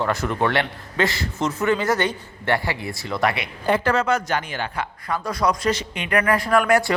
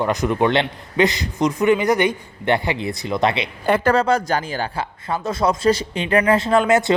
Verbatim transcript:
করা শুরু করলেন। বেশ ফুরফুরে মেজাজেই দেখা গিয়েছিল তাকে। একটা ব্যাপার জানিয়ে রাখা, শান্ত সবশেষ ইন্টারন্যাশনাল ম্যাচেও